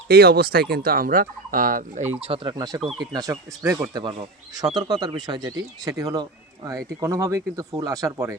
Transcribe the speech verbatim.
এই অবস্থায় কিন্তু আমরা এই ছত্রাকনাশক ও কীটনাশক স্প্রে করতে পারবো। সতর্কতার বিষয় যেটি সেটি হলো এটি কোনোভাবেই কিন্তু ফুল আসার পরে